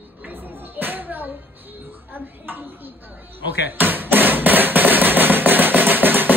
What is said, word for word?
This is arrow of hitting people. Okay.